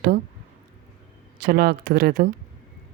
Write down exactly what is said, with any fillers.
ಚಲೋ ಆಗ್ತದ್ರಿ ಅದು.